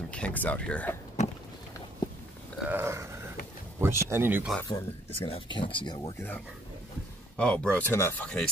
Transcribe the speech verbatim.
kinks out here. Uh, which any new platform is gonna have kinks. You gotta work it out. Oh, bro, turn that fucking A C